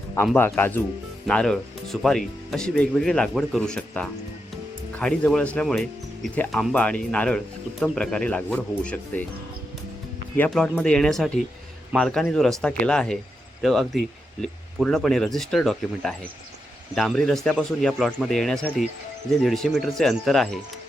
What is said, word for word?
आंबा, काजू, नारळ, सुपारी अशी वेगवेगळी लागवड करू शकता. खाडी जवळ असल्यामुळे इथे आंबा आणि नारळ उत्तम प्रकारे लागवड होऊ शकते. या प्लॉटमध्ये येण्यासाठी मालकाने जो रस्ता केला आहे तो अगदी पूर्णपणे रजिस्टर्ड डॉक्युमेंट आहे. डांबरी रस्त्यापासून या प्लॉटमध्ये येण्यासाठी जे दीडशे मीटरचे अंतर आहे